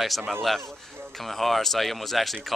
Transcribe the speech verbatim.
on my left coming hard, so I almost actually caught